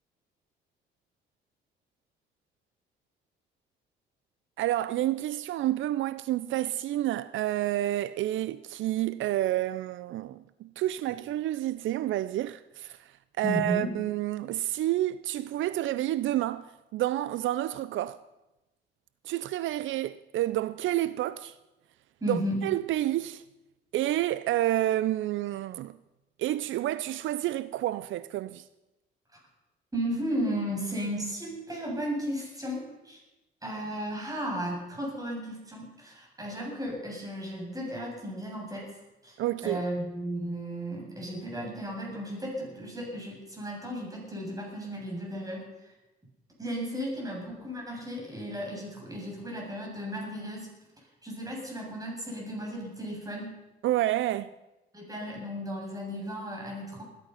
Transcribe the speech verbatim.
Alors, il y a une question un peu, moi, qui me fascine euh, et qui euh, touche ma curiosité, on va dire. Mhm. Euh, si tu pouvais te réveiller demain dans un autre corps, tu te réveillerais euh, dans quelle époque, dans quel Mhm. pays et, euh, et tu, ouais, tu choisirais quoi, en fait, comme vie? Mhm. C'est une super bonne question. Euh, ah, trop trop bonne question. Euh, j'avoue que j'ai j'ai deux périodes qui me viennent en tête. Ok. Euh, j'ai deux périodes qui me viennent en tête, donc je vais peut-être, je vais- je- si on a le temps, je vais peut-être te, te partager mes- les deux périodes. Il y a une série qui m'a beaucoup marquée et, là, et j'ai trou- et j'ai trouvé la période merveilleuse. Je sais pas si tu la connais, c'est Les Demoiselles du téléphone, Ouais. les péri- donc dans les années vingt, euh, années trente.